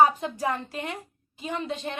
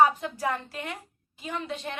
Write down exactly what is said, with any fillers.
आप सब जानते हैं कि हम दशहरा